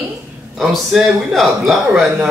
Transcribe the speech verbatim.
I'm saying we not blind right now.